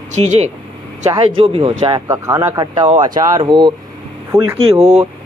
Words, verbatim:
चीज़ें चाहे जो भी हो, चाहे आपका खाना खट्टा हो, अचार हो, फुल्की हो,